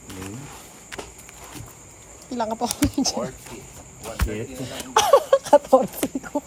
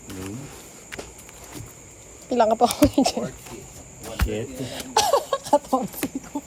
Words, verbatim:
Ilan ka pa kami dyan? Shit. katorse ko.